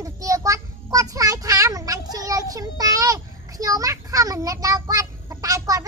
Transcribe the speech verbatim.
tia quát quát slide thá mình đang chi lời chim tê nhiều mắt không mình nên đau quát và tai quát